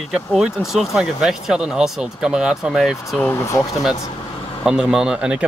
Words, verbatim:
Ik heb ooit een soort van gevecht gehad in Hasselt. Een kameraad van mij heeft zo gevochten met andere mannen. En ik heb